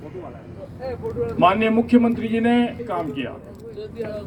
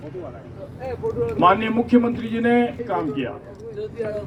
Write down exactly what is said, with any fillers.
माननीय मुख्यमंत्री जी ने काम किया।